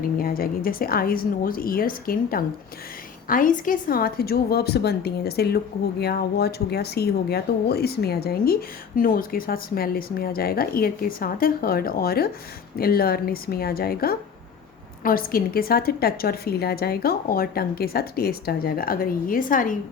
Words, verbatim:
में आ जाएगी, जैसे आइज़, नोज़, ईयर, स्किन, टंग। आइज़ के साथ जो वर्ब्स बनती हैं जैसे लुक हो गया, वॉच हो गया, सी हो गया, तो वो इसमें आ जाएंगी। नोज़ के साथ स्मेल इसमें आ जाएगा, ईयर के साथ हर्ड और लर्न इसमें आ जाएगा, और स्किन के साथ टच और फील आ जाएगा, और टंग के साथ टेस्ट आ जाएगा। अगर ये सारी